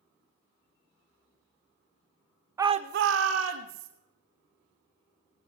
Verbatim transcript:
Advance!